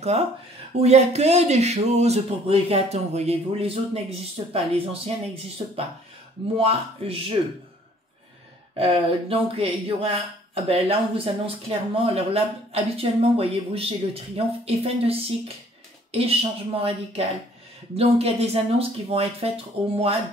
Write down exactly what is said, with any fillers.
D'accord? Où il n'y a que des choses pour Bricaton, voyez-vous, les autres n'existent pas, les anciens n'existent pas. Moi, je. Euh, donc, il y aura, ah ben là, on vous annonce clairement, alors là, habituellement, voyez-vous, j'ai le triomphe et fin de cycle et changement radical. Donc, il y a des annonces qui vont être faites au mois